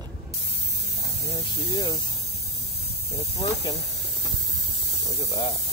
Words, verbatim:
There she is. It's working. Look at that.